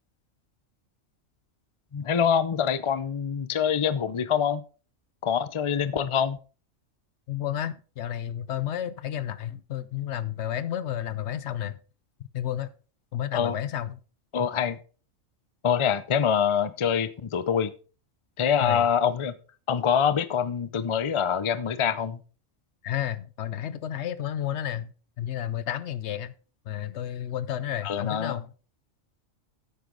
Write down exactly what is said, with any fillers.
Hello ông, dạo này còn chơi game hùng gì không ông? Có chơi Liên Quân không? Liên Quân á, dạo này tôi mới tải game lại, tôi cũng làm bài bán, mới vừa làm bài bán xong nè. Liên Quân á, tôi mới làm bài Ờ, bán xong. ờ hay. Ờ thế à, thế mà chơi không rủ tôi. Thế Rồi, à, ông ông có biết con tướng mới ở game mới ra không? à, hồi nãy tôi có thấy tôi mới mua nó nè, hình như là mười tám ngàn vàng á, mà tôi quên tên nó rồi, Ờ ông biết nó nó không?